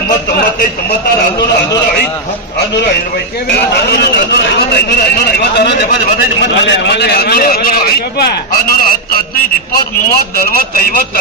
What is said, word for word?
ತೊಂಬತ್ತೈದು ತೊಂಬತ್ತಾರು ಹನ್ನೂರು ಹನ್ನೂರ ಐದು ಹನ್ನೂರ ಇರವೈ ಹನ್ನೂರ ಹನ್ನೂರ ಐವತ್ತು ಐನೂರ ಐನೂರ ಐವತ್ತಾರು ಎಪ್ಪತ್ತು ಎಪ್ಪತ್ತೈದು ಹನ್ನೂರ ಹತ್ತು ಹದಿನೈದು ಇಪ್ಪತ್ತು ಮೂವತ್ತು ನಲವತ್ತು ಐವತ್ತು